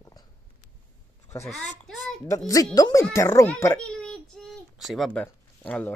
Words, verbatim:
Cosa sei... Zitto, non mi interrompere! Sì, vabbè, allora.